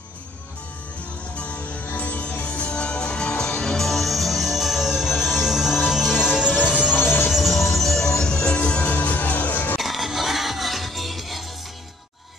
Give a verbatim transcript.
(no speech)